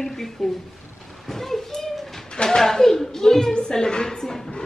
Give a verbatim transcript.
People. Thank you. Like a, thank you. Going to celebrate